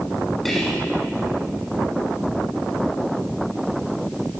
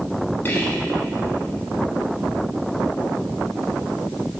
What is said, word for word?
D